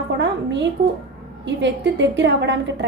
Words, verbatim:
కూడా మీకు ఈ వ్యక్తి దగ్గర అవ్వడానికి ట్రై